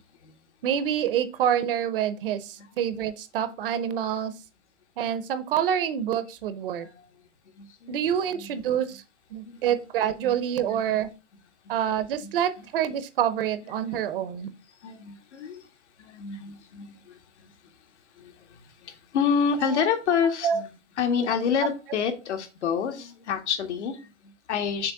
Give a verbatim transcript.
Maybe a corner with his favorite stuffed animals and some coloring books would work. Do you introduce it gradually or uh, just let her discover it on her own? Mm, a little both. I mean, a little bit of both, actually. I